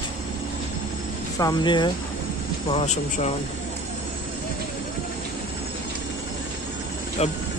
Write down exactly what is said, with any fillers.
सामने है वहाँ शमशान। अब